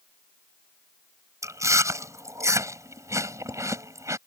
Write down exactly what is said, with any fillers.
(no speech)